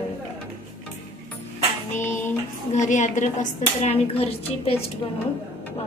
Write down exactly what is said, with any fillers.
आणि घरी अद्रक असतं तर आम्ही घरची पेस्ट बनवून